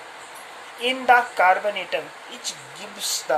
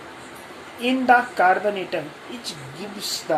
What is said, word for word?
in the carbonatum, which gives the